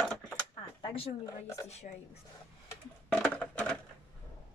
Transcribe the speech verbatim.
А, также у него есть еще аюс.